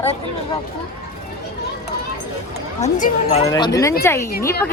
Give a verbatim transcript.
അഞ്ച് പതിനഞ്ചായി ഇനിയിപ്പോ